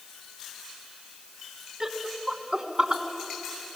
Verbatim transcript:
(no speech)